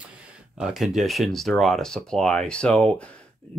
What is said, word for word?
uh, conditions, they're out of supply. So